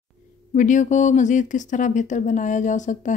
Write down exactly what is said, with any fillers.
video को मज़ीद किस तरह बेहतर बनाया जा सकता है